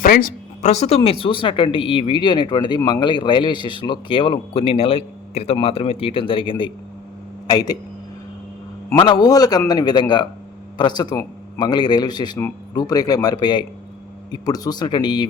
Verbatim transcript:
Friends, ప్రస్తుతం మీరు చూసినటువంటి ఈ వీడియో అనేటువంటిది మంగళగిరి రైల్వే స్టేషన్లో కేవలం కొన్ని నెలల క్రితం మాత్రమే తీయటం జరిగింది. అయితే మన ఊహలకు అందని విధంగా ప్రస్తుతం మంగళగిరి రైల్వే స్టేషన్ రూపురేఖలే మారిపోయాయి. ఇప్పుడు చూసినటువంటి ఈ